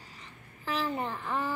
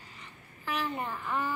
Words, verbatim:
Ana